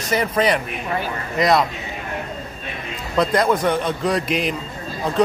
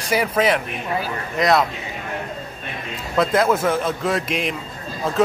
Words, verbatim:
San Fran. Right. Yeah. But that was a, a good game.